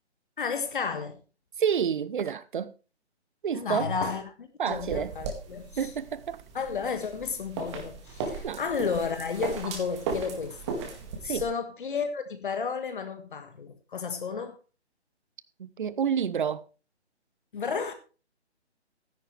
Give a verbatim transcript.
Ah, le scale. Sì, esatto. Dai, Visto? era leggero, Facile. facile. Allora, eh, ci ho messo un po' però. No, Allora, io ti dico, ti chiedo questo. sì. Sono pieno di parole ma non parlo. Cosa sono? Un libro. Bra!